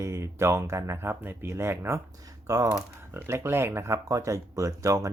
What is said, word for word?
จองกันนะครับในปีแรกเนาะก็แรกๆนะครับก็จะเปิดจองกัน